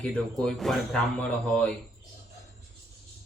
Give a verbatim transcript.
કીધું કોઈ પણ બ્રાહ્મણ હોય